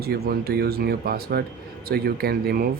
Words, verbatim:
you want to use new password, so you can remove